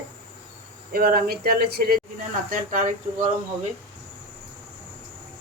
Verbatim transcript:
এবার আমি তেলে ছেড়ে দিই না, তেলটা আর একটু গরম হবে।